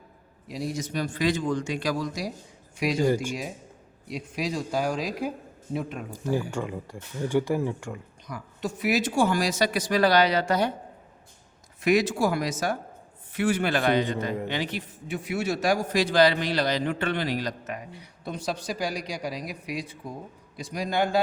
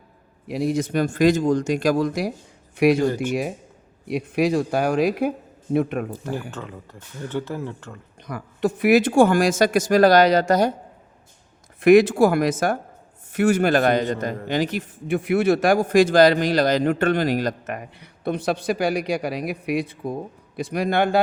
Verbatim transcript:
यानी कि जिसमें हम फेज बोलते हैं, क्या बोलते हैं, फेज, फेज होती है, एक फेज होता है और एक न्यूट्रल होता है। न्यूट्रल होता है, फेज होता है न्यूट्रल। हाँ, तो फेज को हमेशा किस में लगाया जाता है, फेज को हमेशा फ्यूज में लगाया जाता है, यानी कि जो फ्यूज होता है वो फेज वायर में ही लगाया, न्यूट्रल में नहीं लगता है। तो हम सबसे पहले क्या करेंगे, फेज को किस में डाल